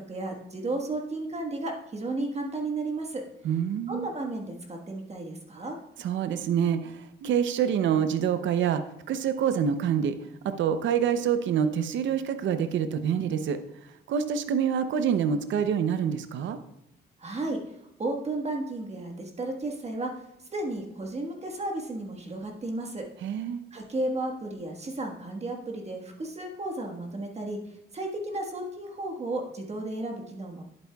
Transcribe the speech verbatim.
や自動送金管理が非常に簡単になります。うーん。どんな場面で使ってみたいですか？そうですね。経費処理の自動化や複数口座の管理、あと海外送金の手数料比較ができると便利です。こうした仕組みは個人でも使えるようになるんですか？はい。オープンバンキングやデジタル決済はすでに個人向けサービスにも広がっています。へえ。家計簿アプリや資産管理アプリで複数口座をまとめたり、最適な送金方法を自動で選ぶ機能も